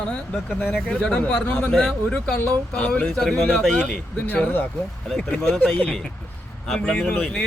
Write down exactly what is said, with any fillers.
ചേട്ടൻ പറഞ്ഞോണ്ട് തന്നെ ഒരു കള്ളവും കളവിൽ ചെറുതാക്കുക